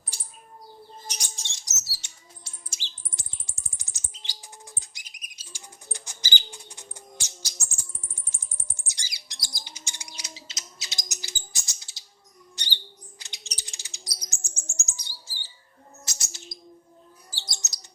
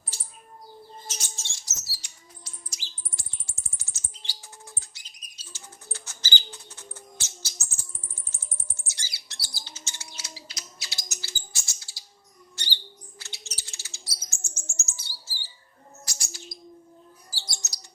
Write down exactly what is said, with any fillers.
(no speech)